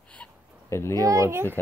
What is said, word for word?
Elia, what's it?